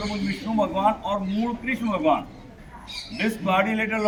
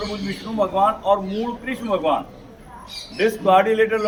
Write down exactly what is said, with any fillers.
विष्णु भगवान और मूल कृष्ण भगवान। This quadrilateral